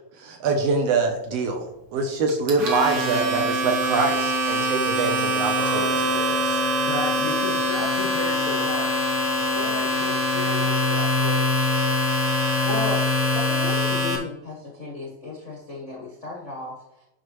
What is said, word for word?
agenda deal. Let's just live lives that, that reflect Christ and take advantage of the opportunities. Well, Pastor Kendi, it's interesting that we started off